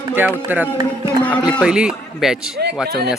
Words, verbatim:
त्या उत्तरात आपली पहिली बॅच वाचवण्यास